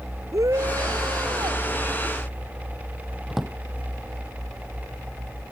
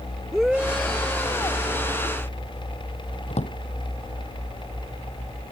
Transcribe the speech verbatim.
(no speech)